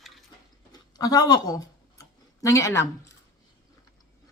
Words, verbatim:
Asawa ko, nangialam.